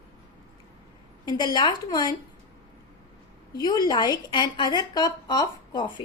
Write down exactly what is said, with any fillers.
And the last one, you like another cup of coffee.